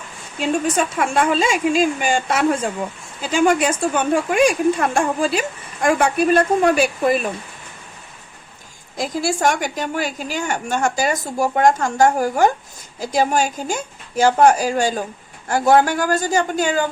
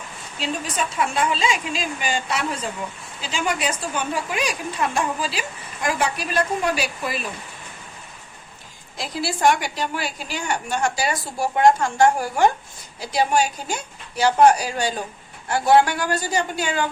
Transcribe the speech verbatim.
কিন্তু পিছত ঠাণ্ডা হ'লে এইখিনি টান হৈ যাব। এতিয়া মই গেছটো বন্ধ কৰি এইখিনি ঠাণ্ডা হ'ব দিম আৰু বাকীবিলাকো মই বেক কৰি ল'ম। এইখিনি চাওক এতিয়া মই এইখিনি হাতেৰে চুব পৰা ঠাণ্ডা হৈ গ'ল। এতিয়া মই এইখিনি ইয়াৰ পৰা এৰুৱাই ল'ম। গৰমে গৰমে যদি আপুনি এৰুৱাব